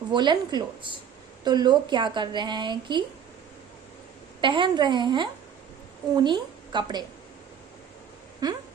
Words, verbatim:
Woollen clothes. तो लोग क्या कर रहे हैं कि पहन रहे हैं ऊनी कपड़े। हम्म